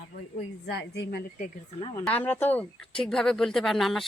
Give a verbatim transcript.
ওই ওই যে মালিকটা ঘিরছে না, আমরা তো ঠিকভাবে বলতে পারবো না। আমার